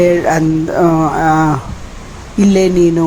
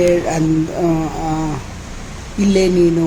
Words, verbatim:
and uh, uh, ಇಲ್ಲೇ ನೀನು